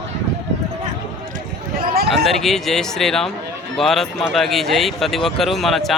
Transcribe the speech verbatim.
అందరికీ జై శ్రీరామ్, భారత్ మాతాకి జై. ప్రతి ఒక్కరూ మన